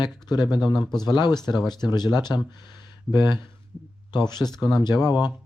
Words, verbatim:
które będą nam pozwalały sterować tym rozdzielaczem, by to wszystko nam działało.